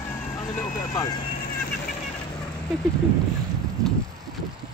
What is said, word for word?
And a little bit of both.